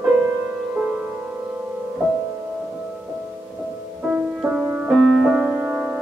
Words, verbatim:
(no speech)